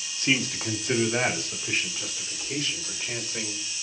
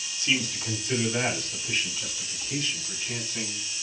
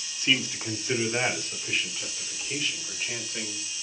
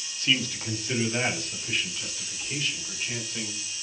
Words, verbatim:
seems to consider that a sufficient justification for chancing